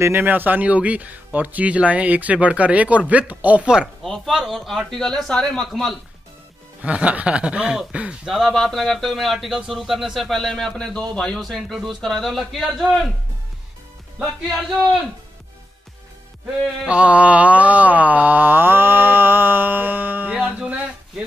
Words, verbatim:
देने में आसानी होगी और चीज लाए एक से बढ़कर एक और विथ ऑफर ऑफर और आर्टिकल है सारे मखमल। तो ज्यादा बात ना करते हुए मैं आर्टिकल शुरू करने से पहले मैं अपने दो भाइयों से इंट्रोड्यूस करा दूं। लक्की अर्जुन, लक्की अर्जुन ये अर्जुन है, ये